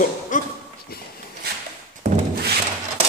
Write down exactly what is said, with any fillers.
Oop.